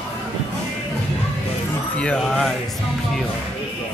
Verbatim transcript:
Keep your eyes peeled.